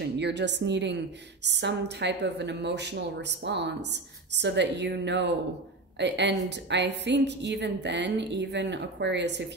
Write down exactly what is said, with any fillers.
You're just needing some type of an emotional response so that you know. And I think even then, even Aquarius, if